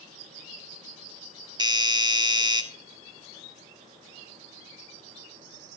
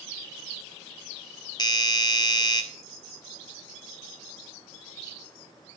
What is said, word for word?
(no speech)